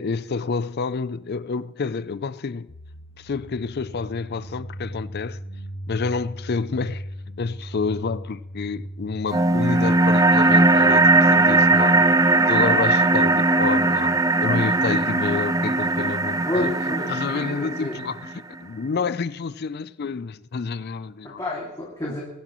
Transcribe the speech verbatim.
esta relação, de, eu, eu, quer dizer, eu consigo perceber porque é que as pessoas fazem a relação, porque acontece, mas eu não percebo como é que as pessoas lá, porque uma comunidade parlamentar é tipo simplesmente, tu agora vais ficar tipo, oh não, eu não ia votar e tipo, agora porque é que eu fiquei na minha. Estás a ver? Tipo, não é assim que funcionam as coisas, estás a ver? Epá, quer dizer,